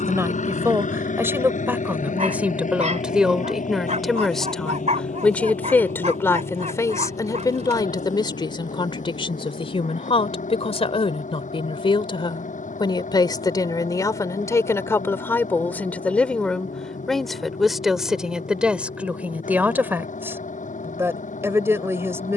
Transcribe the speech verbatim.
the night before. As she looked back on them, they seemed to belong to the old, ignorant, timorous time, when she had feared to look life in the face, and had been blind to the mysteries and contradictions of the human heart, because her own had not been revealed to her. When he had placed the dinner in the oven and taken a couple of highballs into the living room, Rainsford was still sitting at the desk, looking at the artifacts. But evidently his